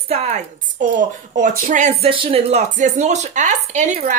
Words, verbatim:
styles or or transitioning looks. There's no, ask any